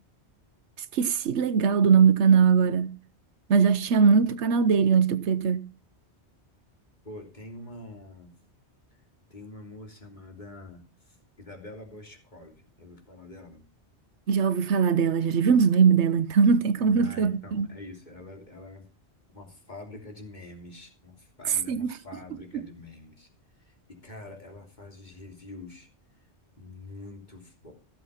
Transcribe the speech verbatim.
Esqueci legal do nome do canal agora. Mas já tinha muito canal dele antes do Peter. Pô, tem uma, tem uma moça chamada Isabela Boscov. Eu vou falar dela. Já ouvi falar dela, já vi uns memes dela, então não tem como não Ah, ter. então, é isso. Ela, ela é uma fábrica de memes. Uma fá- ela é uma Sim. fábrica de memes. E, cara, ela faz os reviews muito bom.